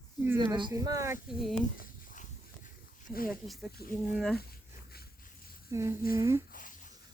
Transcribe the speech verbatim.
Zjada ślimaki i jakieś takie inne. Mhm.